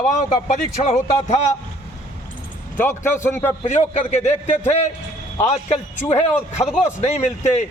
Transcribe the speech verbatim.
दवाओं का परीक्षण होता था, डॉक्टर्स उन पर प्रयोग करके देखते थे। आजकल चूहे और खरगोश नहीं मिलते,